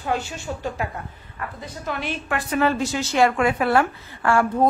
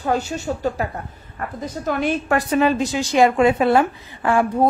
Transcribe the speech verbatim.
ছয়শো সত্তর টাকা। আপনাদের সাথে অনেক পার্সোনাল বিষয় শেয়ার করে ফেললাম।